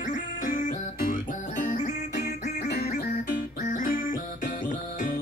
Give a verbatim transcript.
(no speech)